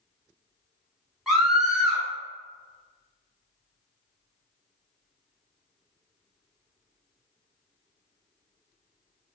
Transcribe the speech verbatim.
(no speech)